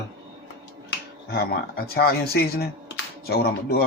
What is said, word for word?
I have my Italian seasoning. So what I'm gonna do,